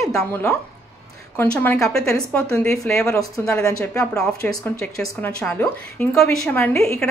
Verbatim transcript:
దమ్ములో కొంచెం మనకి అప్పుడే తెలిసిపోతుంది ఫ్లేవర్ వస్తుందా లేదని చెప్పి అప్పుడు ఆఫ్ చేసుకొని చెక్ చేసుకున్నా చాలు. ఇంకో విషయం అండి, ఇక్కడ